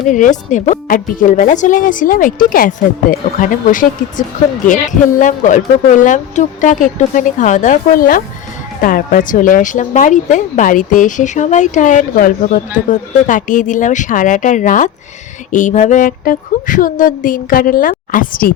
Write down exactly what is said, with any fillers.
Rest নেব। আর বিকেল বেলা চলে গেছিলাম একটি ক্যাফেতে, ওখানে বসে কিছুক্ষণ গেম খেললাম, গল্প করলাম, টুকটাক একটুখানি খাওয়া দাওয়া করলাম। তারপর চলে আসলাম বাড়িতে। বাড়িতে এসে সবাই টায়ার্ড, গল্প করতে করতে কাটিয়ে দিলাম সারাটা রাত। এইভাবে একটা খুব সুন্দর দিন কাটালাম। আর